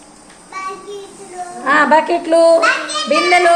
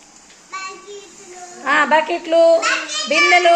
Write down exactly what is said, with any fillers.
బాకీట్లు బిన్నలు